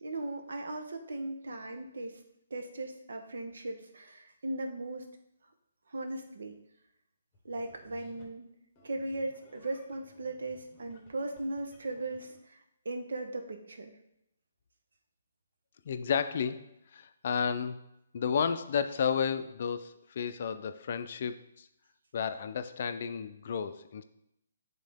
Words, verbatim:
You know, I also think time tes- tests our friendships in the most honest way, like when careers, responsibilities, and personal struggles enter the picture. Exactly. And the ones that survive those phase are the friendships where understanding grows